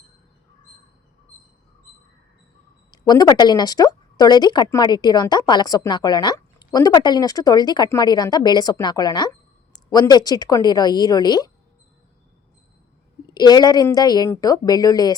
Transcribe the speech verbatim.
ಒಂದು ಬಟ್ಟಲಿನಷ್ಟು ತೊಳೆದು ಕಟ್ ಮಾಡಿ ಇಟ್ಟಿರೋಂಥ ಪಾಲಕ್ ಸೊಪ್ಪನ್ನ ಹಾಕೊಳ್ಳೋಣ. ಒಂದು ಬಟ್ಟಲಿನಷ್ಟು ತೊಳೆದು ಕಟ್ ಮಾಡಿರೋಂಥ ಬೇಳೆ ಸೊಪ್ಪನ್ನ ಹಾಕೊಳ್ಳೋಣ. ಒಂದು ಹೆಚ್ಚಿಟ್ಕೊಂಡಿರೋ ಈರುಳ್ಳಿ, ಏಳರಿಂದ ಎಂಟು ಬೆಳ್ಳುಳ್ಳಿ